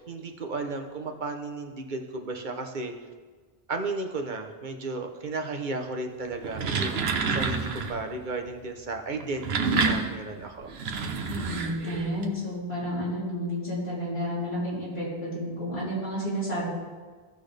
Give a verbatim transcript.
hindi ko alam kung mapaninindigan ko ba siya kasi aminin ko na medyo kinakahiya ko rin talaga yung sarili ko pa regarding din sa identity na meron ako. Ayan, so parang ano 'no, minsan talaga malaking epekto din kung ano yung mga sinasabi